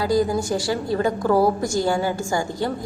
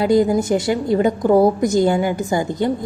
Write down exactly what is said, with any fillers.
Add ചെയ്തതിന് ശേഷം ഇവിടെ ക്രോപ്പ് ചെയ്യാനായിട്ട് സാധിക്കും.